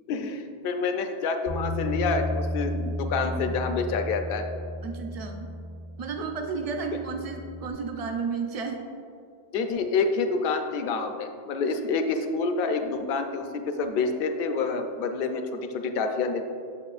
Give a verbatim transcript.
फिर मैंने जाके वहाँ से लिया उस दुकान से जहाँ बेचा गया था। अच्छा, अच्छा। मतलब तुम्हें पता चल गया था कि कौन सी कौन सी दुकान में बेचा है? जी, जी, एक ही दुकान थी गाँव में, मतलब इस एक स्कूल का एक दुकान थी, उसी पे सब बेचते थे, वह बदले में छोटी-छोटी टॉफियाँ देते